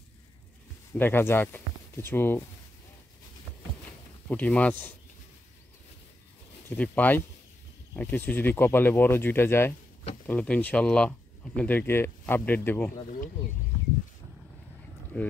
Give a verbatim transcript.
দেখা যাক কিছু পুঁটি মাছ যদি পাই আর কিছু যদি কপালে বড় জুটা যায় তাহলে তো ইনশাল্লাহ আপনাদেরকে আপডেট দেব।